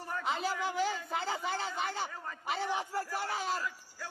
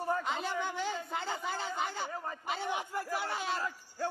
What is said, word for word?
आल्या बाबा, साडा साडा साडा, अरे वॉचमॅन साडा यार.